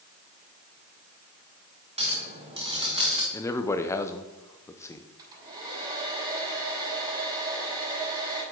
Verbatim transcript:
And everybody has them. Let's see.